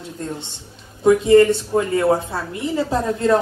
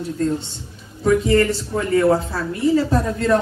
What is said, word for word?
de Deus, porque Ele escolheu a família para vir ao